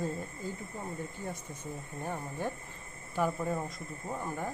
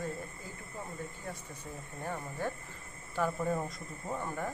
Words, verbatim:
এইটুকু আমাদের কি আসতেছে এখানে আমাদের তারপরের অংশটুকু আমরা